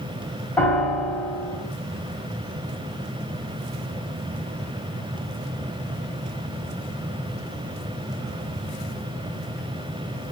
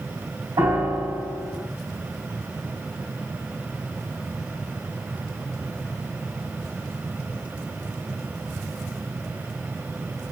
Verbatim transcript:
(no speech)